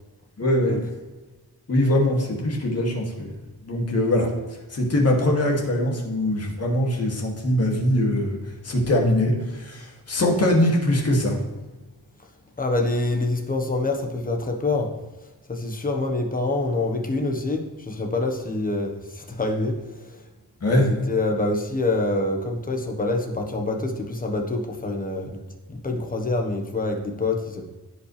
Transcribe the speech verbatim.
Ouais, ouais. Oui, vraiment, c'est plus que de la chance. Ouais. Donc euh, voilà, c'était ma première expérience où je- vraiment j'ai senti ma vie euh, se terminer, sans panique plus que ça. Ah bah les, les expériences en mer, ça peut faire très peur. Ça c'est sûr, moi mes parents en ont vécu une aussi. Je ne serais pas là si, euh, si c'était arrivé. Ils Ouais, étaient euh, bah, aussi, euh, comme toi, ils sont pas là, ils sont partis en bateau. C'était plus un bateau pour faire une, une petite- pas une croisière, mais tu vois, avec des potes. Ils,